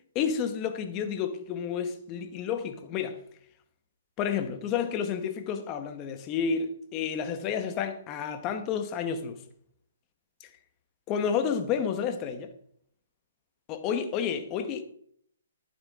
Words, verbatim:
Eso es lo que yo digo que como es ilógico. Mira, por ejemplo, tú sabes que los científicos hablan de decir eh, las estrellas están a tantos años luz. Cuando nosotros vemos la estrella, o- oye, oye, oye,